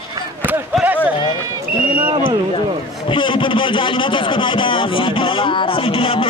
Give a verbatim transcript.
फेरि फुटबल जालीमा जसको फाइदा सिटिला सिटिला